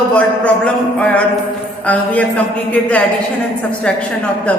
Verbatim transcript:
Word problem, or uh, we have completed the addition and subtraction of the